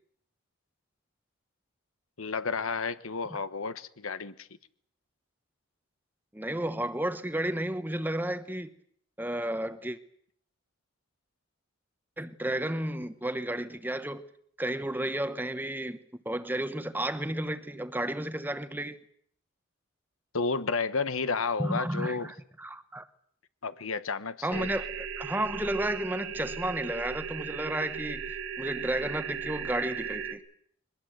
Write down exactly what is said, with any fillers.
लग रहा है कि वो हॉगवर्ट्स की गाड़ी थी। नहीं, वो हॉगवर्ट्स की गाड़ी नहीं, वो मुझे लग रहा है कि ड्रैगन वाली गाड़ी थी क्या, जो कहीं भी उड़ रही है और कहीं भी पहुंच जा रही है, उसमें से आग भी निकल रही थी। अब गाड़ी में से कैसे आग निकलेगी? तो वो ड्रैगन ही रहा होगा जो अभी अचानक हाँ से। मैंने हाँ मुझे लग रहा है कि मैंने चश्मा नहीं लगाया था, तो मुझे लग रहा है कि मुझे ड्रैगन ना दिख के वो गाड़ी दिख रही थी।